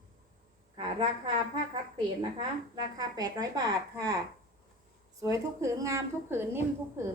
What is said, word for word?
ค่ะราคาผ้าคัดเปลี่ยนนะคะราคาแปดร้อยบาทค่ะสวยทุกผืนงามทุกผืนนิ่มทุกผืน